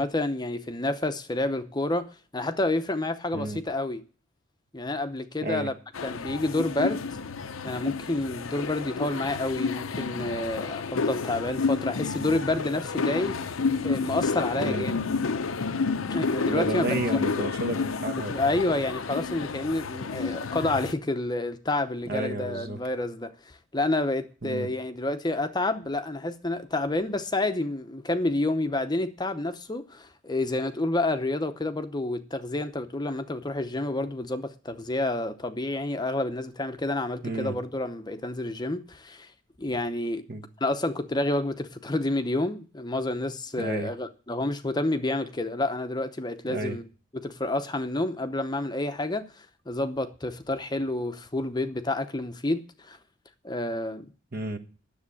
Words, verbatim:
مثلا يعني في النفس في لعب الكورة. انا حتى بيفرق معايا في حاجة امم بسيطة قوي. يعني انا قبل كده لما ايه كان بيجي دور برد، انا ممكن دور برد يطول معايا قوي، ممكن آه، افضل تعبان فترة، احس دور البرد نفسه جاي آه، مأثر عليا جامد. ده دلوقتي ما بقتش. اغلبيه بتوصلك الحاله دي. بتبقى ايوه يعني خلاص اللي كأن آه، قضى عليك ال- التعب اللي جالك ايوه ده بالظبط. الفيروس ده. لا انا بقيت آه، امم يعني دلوقتي اتعب، لا انا حاسس ان انا تعبان بس عادي مكمل يومي. بعدين التعب نفسه آه، زي ما تقول بقى الرياضة وكده برضو والتغذية. انت بتقول لما انت بتروح الجيم برضو بتظبط التغذية طبيعي، يعني اغلب الناس بتعمل كده، انا عملت كده امم برضو لما بقيت انزل الجيم. يعني انا اصلا كنت لاغي وجبه الفطار دي من اليوم. معظم الناس آه، ايوه غ- لو هو مش مهتم بيعمل كده، لا انا دلوقتي بقيت ايوه لازم وجبه الفطار. اصحى من النوم قبل ما اعمل اي حاجه اظبط فطار حلو، فول بيض بتاع اكل مفيد. آه، امم